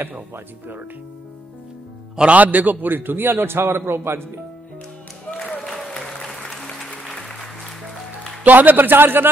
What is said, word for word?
Prabhupada ji purity. और आज देखो पूरी दुनिया न्योछावर प्रभुपाद जी। तो हमें प्रचार करना